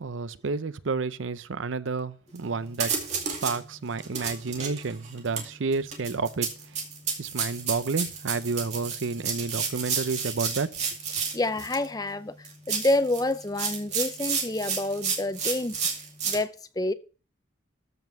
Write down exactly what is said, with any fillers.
Uh, space exploration is another one that sparks my imagination. The sheer scale of it is mind boggling. Have you ever seen any documentaries about that? Yeah, I have. There was one recently about the James Webb Space